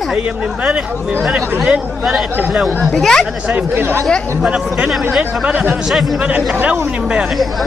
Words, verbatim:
هي من امبارح من امبارح بالليل بدات تحلو بجد؟ انا شايف كده، انا كنت هنا بالليل فبدات، انا شايف ان بدات تحلو من امبارح.